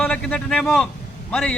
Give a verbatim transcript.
కిందటనేమో మరి